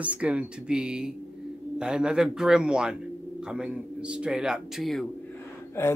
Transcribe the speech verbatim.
This is going to be another grim one coming straight up to you. And